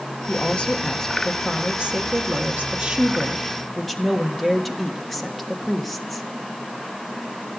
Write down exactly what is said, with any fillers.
He also asked for five sacred loaves of shewbread, which no one dared to eat except the priests.